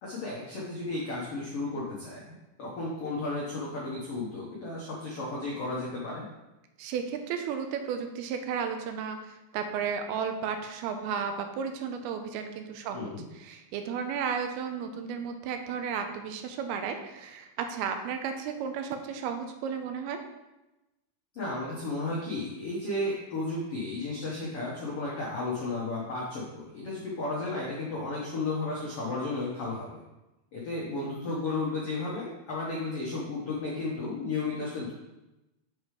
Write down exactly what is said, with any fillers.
আচ্ছা তো একসাথে যদি এই কাজগুলো শুরু করতে চায়, তখন কোন ধরনের ছোটখাটো কিছু উদ্যোগ এটা সবচেয়ে সহজেই করা যেতে পারে? সেক্ষেত্রে শুরুতে প্রযুক্তি শেখার আলোচনা, তারপরে অল পাঠ সভা বা পরিচ্ছন্নতা অভিযান কিন্তু হুম। সহজ। এ ধরনের আয়োজন নতুনদের মধ্যে এক ধরনের আত্মবিশ্বাসও বাড়ায়। আচ্ছা, আপনার কাছে কোনটা সবচেয়ে সহজ বলে মনে হয়? না, আমার কাছে মনে হয় কি, এই যে প্রযুক্তি এই জিনিসটা শেখা ছোট কোনো একটা আলোচনা বা পাঠচক্র এটা যদি করা যায় না, এটা কিন্তু অনেক সুন্দরভাবে আসলে সবার জন্যই ভালো হবে। এতে বন্ধুত্ব গড়ে উঠবে যেভাবে, আবার দেখবেন যে এসব উদ্যোগ নিয়ে কিন্তু নিয়মিত আসলে